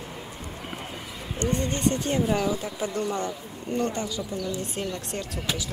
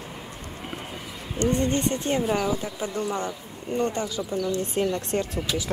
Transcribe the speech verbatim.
За десять евро я вот так подумала. Ну так, чтобы оно не сильно к сердцу пришло.